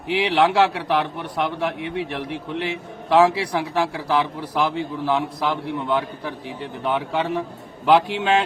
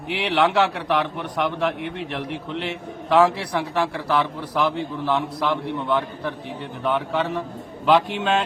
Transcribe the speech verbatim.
ਇਹ ਲਾਂਘਾ ਕਰਤਾਰਪੁਰ ਸਾਹਿਬ ਦਾ ਇਹ ਵੀ ਜਲਦੀ ਖੁੱਲੇ ਤਾਂ ਕਿ ਸੰਗਤਾਂ ਕਰਤਾਰਪੁਰ ਸਾਹਿਬ ਵੀ ਗੁਰੂ ਨਾਨਕ ਸਾਹਿਬ ਦੀ ਮੁਬਾਰਕ ਧਰਤੀ ਦੇ ਦੀਦਾਰ ਕਰਨ। ਬਾਕੀ ਮੈਂ